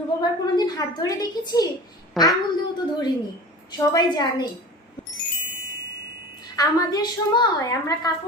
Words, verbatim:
বাবার কোনোদিন হাত ধরে দেখেছি? আঙুল দিয়েও তো ধরিনি, সবাই জানে। আমাদের সময় আমরা কাপড়